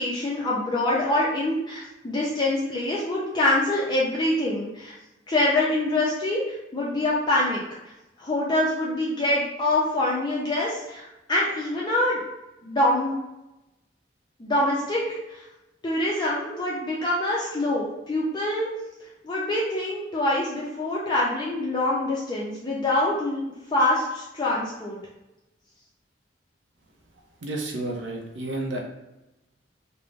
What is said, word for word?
vacation abroad or in distant place would cancel everything. Travel industry would be a panic. Hotels would be get a foreign guests, and even our dom- domestic tourism would become a slow. People would be think twice before traveling long distance without l- fast transport. Yes, you are right. Even the